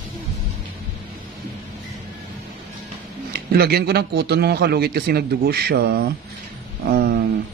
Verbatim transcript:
Nilagyan ko ng cotton mga kalugit kasi nagdugo siya. Um,